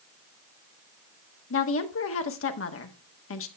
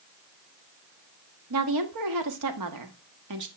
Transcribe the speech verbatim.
Now, the emperor had a stepmother, and